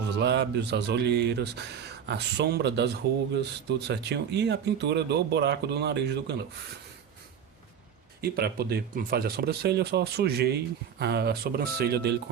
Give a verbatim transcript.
os lábios, as olheiras, a sombra das rugas, tudo certinho, e a pintura do buraco do nariz do Gandalf. E para poder fazer a sobrancelha, eu só sujei a sobrancelha dele com